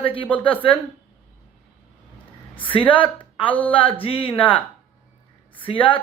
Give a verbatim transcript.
কি বলতেছেন? সিরাত আল্লাহ জি না, সিরাত